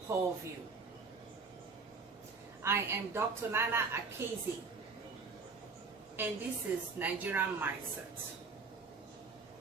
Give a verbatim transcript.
Poor View. I am Doctor Nana Akezi, and this is Nigerian Mindset.